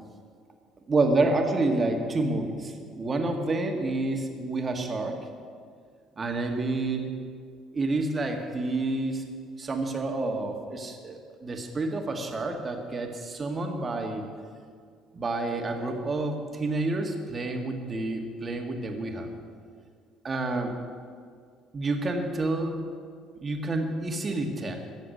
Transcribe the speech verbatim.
Well, there are actually like two movies. One of them is We Have Shark, and I mean, it is like this some sort of it's the spirit of a shark that gets summoned by by a group of teenagers playing with the playing with the Ouija. Um, you can tell, you can easily tell